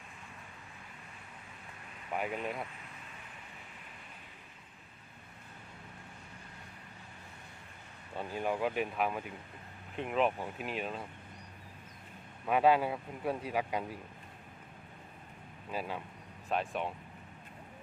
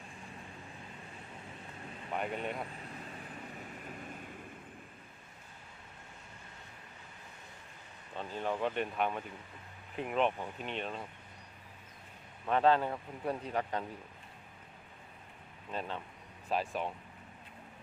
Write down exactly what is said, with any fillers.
ไปกันเลยครับตอนนี้เราก็เดินทางมาถึงครึ่งรอบของที่นี่แล้วนะครับมาได้นะครับเพื่อนๆที่รักการวิ่งแนะนำสายสอง